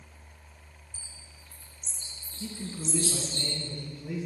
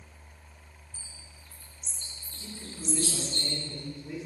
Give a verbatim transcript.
Keep your position staying.